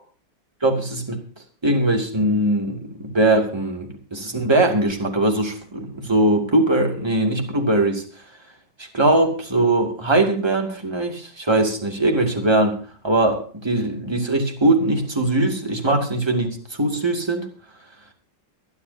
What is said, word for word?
Ich glaube, es ist mit irgendwelchen Beeren. Es ist ein Beerengeschmack, aber so, so Blueberry, nee, nicht Blueberries. Ich glaube, so Heidelbeeren vielleicht. Ich weiß es nicht. Irgendwelche Beeren. Aber die, die ist richtig gut. Nicht zu süß. Ich mag es nicht, wenn die zu süß sind.